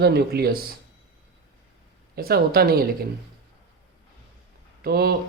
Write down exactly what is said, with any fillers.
Nucleus, ऐसा होता नहीं है लेकिन। तो